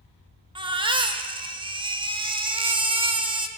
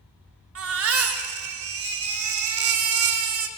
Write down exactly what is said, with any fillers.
(no speech)